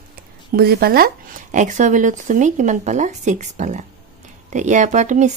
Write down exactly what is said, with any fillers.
বুজি পালা x ৰ ভ্যালু তুমি কিমান পালা six পালা তে ইয়াৰ পৰা তুমি